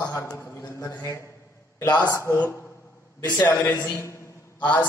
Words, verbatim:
हार्दिक अभिनंदन है। Class four विषय अंग्रेजी आज